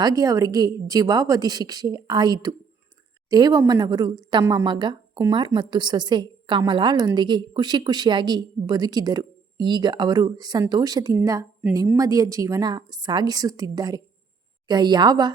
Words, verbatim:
ಹಾಗೆ ಅವರಿಗೆ ಜೀವಾವಧಿ ಶಿಕ್ಷೆ ಆಯಿತು. ದೇವಮ್ಮನವರು ತಮ್ಮ ಮಗ ಕುಮಾರ್ ಮತ್ತು ಸೊಸೆ ಕಮಲಾಳೊಂದಿಗೆ ಖುಷಿ ಖುಷಿಯಾಗಿ ಬದುಕಿದರು. ಈಗ ಅವರು ಸಂತೋಷದಿಂದ ನೆಮ್ಮದಿಯ ಜೀವನ ಸಾಗಿಸುತ್ತಿದ್ದಾರೆ. ಈಗ ಯಾವ